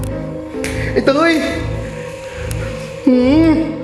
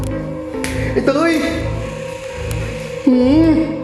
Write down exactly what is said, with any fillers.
ไอ้เตยหืม